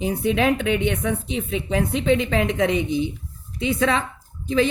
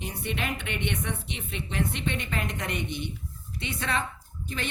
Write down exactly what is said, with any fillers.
Incident radiations की frequency पे depend करेगी। तीसरा कि भैया